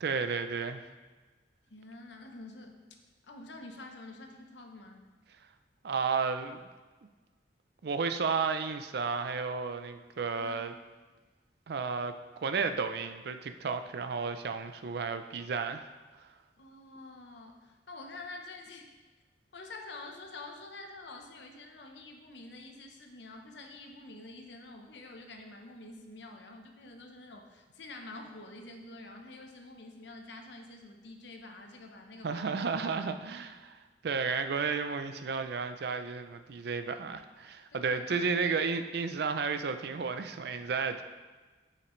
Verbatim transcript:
对对对。天呐，那可能是啊，我不知道你刷什么，你刷 TikTok 吗？啊，我会刷 ins 啊，还有那个嗯，呃国内的抖音，不是 TikTok，然后小红书还有 B 站。哦，那我看他最近，我就上小红书，小红书但是老是有一些那种意义不明的一些视频，然后配上意义不明的一些那种配乐，我就感觉蛮莫名其妙的。然后就配的都是那种现在蛮火的一些歌，然后他又是莫名其妙的加上一些什么 D J 版啊，这个版那个版，我就觉得对，感觉国内就莫名其妙喜欢加一些什么 D J 版啊。啊，对，最近那个 ins ins 上还有一首挺火，那什么 Anxiety。